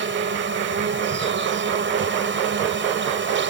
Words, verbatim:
(no speech)